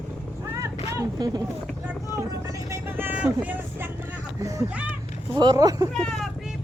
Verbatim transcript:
Puro.